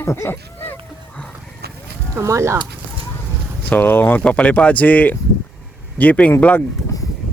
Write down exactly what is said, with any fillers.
Amala. So magpapalipad si Jeeping Vlog.